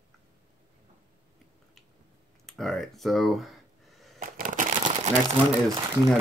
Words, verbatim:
Alright, so next one is peanut